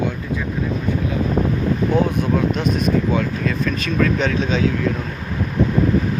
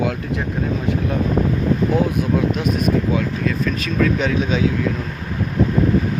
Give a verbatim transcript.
Quality check करें माशाल्लाह, बहुत ज़बरदस्त इसकी क्वालिटी है। फिनिशिंग बड़ी प्यारी लगाई हुई है इन्होंने।